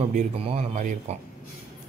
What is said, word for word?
எப்படி இருக்குமோ அந்த மாதிரி இருக்கும்.